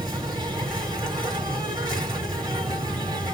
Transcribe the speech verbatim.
(no speech)